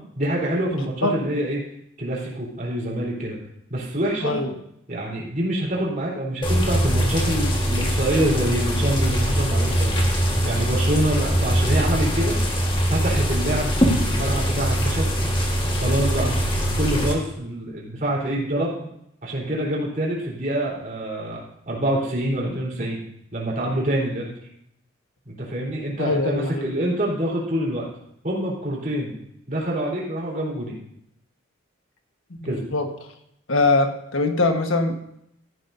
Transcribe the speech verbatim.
دي حاجه حلوه في الماتشات اللي هي ايه، كلاسيكو اهلي وزمالك كده، بس وحشه. اه ويعني دي مش هتاخد معاك او مش هتنفع في الماتشات الاقصائيه زي الشامبيونز اللي بتاخد على الأقصى. يعني برشلونه عشان هي عملت كده، فتحت اللعب، الدفاع بتاعها اتكشف، خلاص بقى كل خلاص، الدفاع هتلاقيه اتضرب. عشان كده جابوا الثالث في الدقيقه آه، اربعة وتسعين ولا اتنين وتسعين لما تعادلوا تاني الانتر. انت فاهمني، انت انت ايوه ماسك ايوه. الانتر ضاغط طول الوقت، هم بكورتين دخلوا عليك راحوا جابوا جولين كسبوا. بالظبط. آه طب انت مثلا